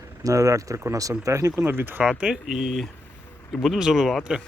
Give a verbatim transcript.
на електрику, на сантехніку, на від хати і, і будемо заливати.